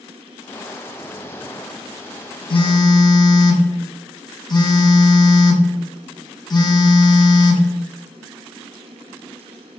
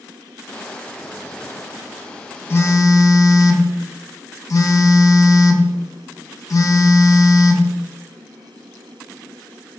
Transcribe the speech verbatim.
(no speech)